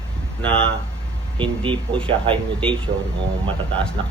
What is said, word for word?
na hindi po siya high mutation o matataas na